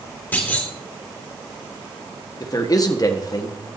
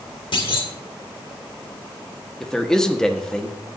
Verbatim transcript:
If there isn't anything,